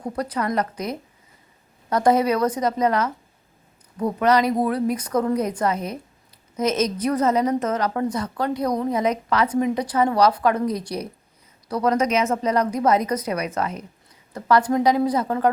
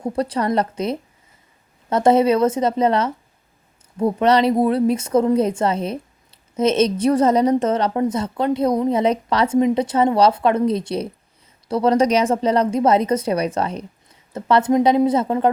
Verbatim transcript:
खूपच छान लागते. आता हे व्यवस्थित आपल्याला भोपळा आणि गूळ मिक्स करून घ्यायचं आहे. हे एकजीव झाल्यानंतर आपण झाकण ठेवून याला एक पाच मिनटं छान वाफ काढून घ्यायची आहे. तोपर्यंत गॅस आपल्याला अगदी बारीकच ठेवायचा आहे. तर पाच मिनिटांनी मी झाकण काढून